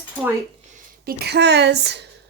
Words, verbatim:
point because